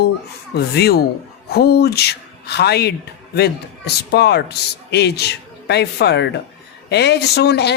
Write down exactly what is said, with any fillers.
view. Whose hide with spots is preferred. As soon as